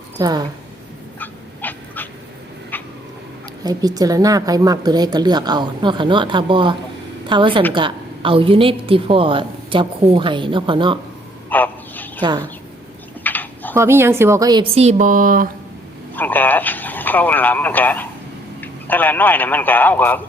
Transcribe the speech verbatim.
จ้าให้พิจารณาไผมักตัวใดก็เลือกเอาเนาะค่ะเนาะถ้าบ่ถ้าว่าซั่นก็เอาอยู่ในที่พ่อจับคู่ให้เนาะพ่อเนาะครับจ้าพ่อมีหยังสิบอกกับ เอฟ ซี บ่มันก็เข้าหลังมันก็แต่ละน้อยเนี่ยมันก็เอาก็